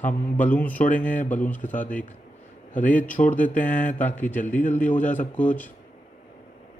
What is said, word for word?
हम बलून्स छोड़ेंगे, बलून्स के साथ एक रेत छोड़ देते हैं ताकि जल्दी जल्दी हो जाए सब कुछ।